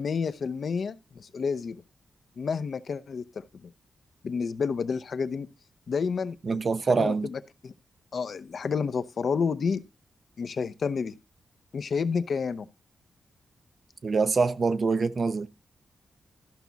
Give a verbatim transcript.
مية في المية مسؤولية زيرو مهما كانت الترتيبات بالنسبة له، بدل الحاجة دي دايما متوفرة عنده. تبقى اه الحاجة اللي متوفرة له دي مش هيهتم بيها، مش هيبني كيانه. يا صح، برضو وجهة نظر.